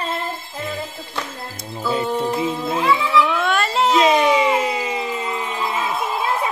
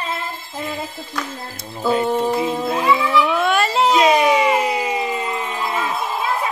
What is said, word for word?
È un ovetto Kinder. È un ovetto Kinder.